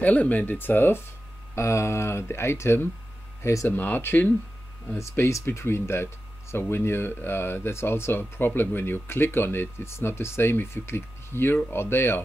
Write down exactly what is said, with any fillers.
element itself, uh, the item, has a margin, a space between that. So when you, uh, that's also a problem when you click on it. It's not the same if you click here or there.